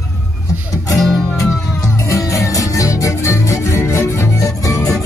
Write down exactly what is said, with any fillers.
(no speech)